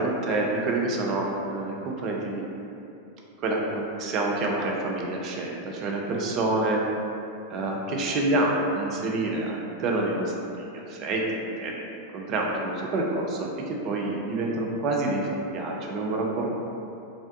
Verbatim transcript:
temi a quelle che sono, ehm, le componenti di quella che possiamo chiamare famiglia scelta, cioè le persone, ehm, che scegliamo di inserire all'interno dei nostri affetti, che incontriamo sul nostro percorso e che poi diventano quasi dei familiari, cioè abbiamo un rappor